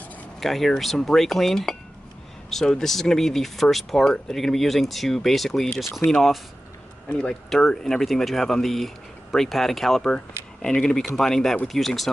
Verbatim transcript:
Got here some brake clean. So this is going to be the first part that you're going to be using to basically just clean off any like dirt and everything that you have on the brake pad and caliper. And you're going to be combining that with using some